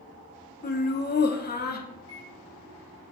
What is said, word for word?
Ulu, ah.